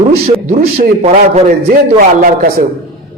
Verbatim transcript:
দুরূদ শরীফ পড়ার পরে যে দোয়া আল্লাহর কাছে